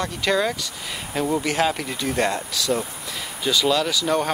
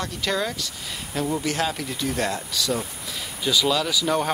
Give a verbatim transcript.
Archaeopteryx, and we'll be happy to do that. So just let us know how